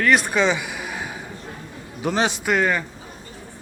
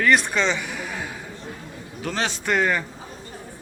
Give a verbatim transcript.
Поїздка донести